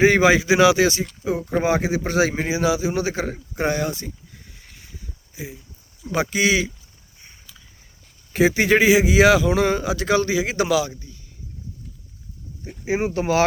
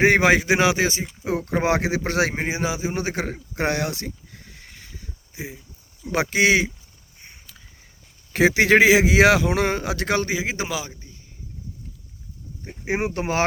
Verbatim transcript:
ਮੇਰੀ ਵਾਈਫ ਦੇ ਨਾਂ 'ਤੇ ਅਸੀਂ ਉਹ ਕਰਵਾ ਕੇ, ਤੇ ਭਰਜਾਈ ਮੇਰੀ ਦੇ ਨਾਂ 'ਤੇ ਉਹਨਾਂ 'ਤੇ ਕਰਾਇਆ ਅਸੀਂ। ਅਤੇ ਬਾਕੀ ਖੇਤੀ ਜਿਹੜੀ ਹੈਗੀ ਆ ਹੁਣ ਅੱਜ ਕੱਲ੍ਹ ਦੀ ਹੈਗੀ ਦਿਮਾਗ ਦੀ, ਅਤੇ ਇਹਨੂੰ ਦਿਮਾਗ